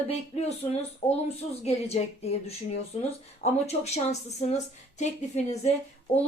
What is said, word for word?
Bekliyorsunuz, olumsuz gelecek diye düşünüyorsunuz ama çok şanslısınız. Teklifinize olumsuz